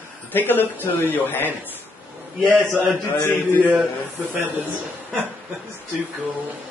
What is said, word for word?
Take a look to your hands. Yes, I did oh, see the, uh, the feathers. It's too cool.